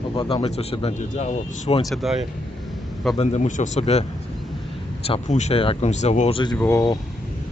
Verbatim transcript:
Obadamy, co się będzie działo. Słońce daje. Chyba będę musiał sobie czapusię jakąś założyć, bo